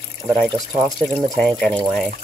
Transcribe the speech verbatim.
but I just tossed it in the tank anyway.